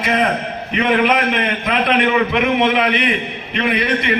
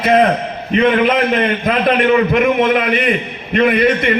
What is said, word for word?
இவர்கள்லாம் இந்த டாடா நிறுவன பெரும் முதலாளி இவனை எதிர்த்து